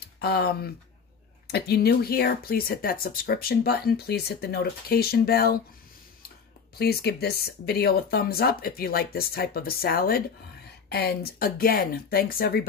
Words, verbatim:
Um, if you're new here, please hit that subscription button. Please hit the notification bell. Please give this video a thumbs up if you like this type of a salad. And again, thanks everybody.